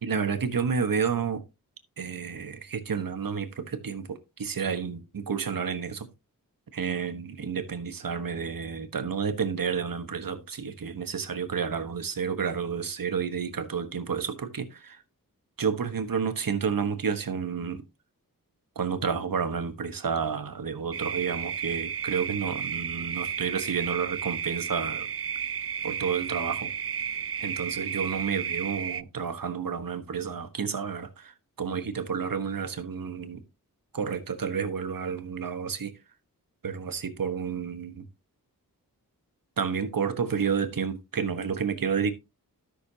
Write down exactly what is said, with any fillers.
Y la verdad que yo me veo eh, gestionando mi propio tiempo. Quisiera in- incursionar en eso, en independizarme de, tal- no depender de una empresa si es que es necesario crear algo de cero, crear algo de cero y dedicar todo el tiempo a eso, porque yo, por ejemplo, no siento una motivación cuando trabajo para una empresa de otros, digamos, que creo que no, no estoy recibiendo la recompensa por todo el trabajo. Entonces yo no me veo trabajando para una empresa, quién sabe, ¿verdad? Como dijiste, por la remuneración correcta, tal vez vuelva a algún lado así, pero así por un también corto periodo de tiempo, que no es lo que me quiero dedicar.